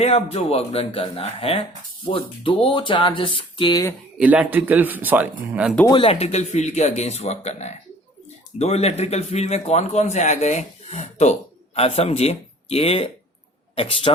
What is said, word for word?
अब जो work done करना है वो दो चार्जेस के इलेक्ट्रिकल सॉरी दो इलेक्ट्रिकल फील्ड के अगेंस्ट वर्क करना है। दो इलेक्ट्रिकल फील्ड में कौन कौन से आ गए, तो आप समझिए कि एक्स्ट्रा